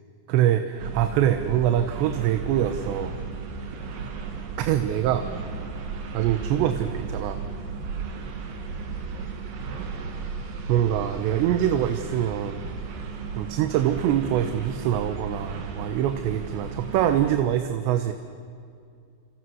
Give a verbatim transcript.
그래. 아, 그래. 뭔가 난 그것도 되게 꿈이었어. 내가 나중에 죽었을 때 있잖아. 뭔가 내가 인지도가 있으면 진짜 높은 인지도가 있으면 뉴스 나오거나 막 이렇게 되겠지만 적당한 인지도만 있으면 사실